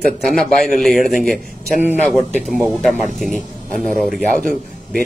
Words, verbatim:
ತನ್ನ ಬಾಯಿನಲ್ಲಿ ಹೇಳ್ದಂಗೆ ಚೆನ್ನಾಗಿ ಹೊಟ್ಟೆ ತುಂಬಾ ಊಟ ಮಾಡ್ತೀನಿ ಅನ್ನೋರು ಅವ್ರಿಗೆ ಯಾವ್ದು